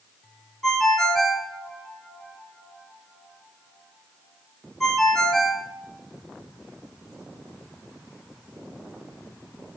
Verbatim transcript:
(no speech)